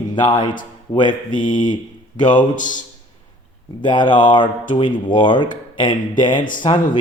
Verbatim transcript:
night with the goats that are doing work, and then suddenly